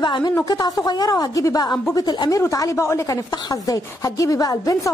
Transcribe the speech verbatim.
بقى منه قطعه صغيره، وهتجيبي بقى انبوبه الامير. وتعالي بقى اقول لك هنفتحها ازاي. هتجيبي بقى البنسه